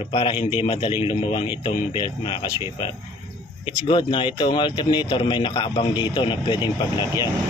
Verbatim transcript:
para hindi madaling lumuwang itong belt mga kasweeper. It's good na itong alternator may nakaabang dito na pwedeng paglagyan.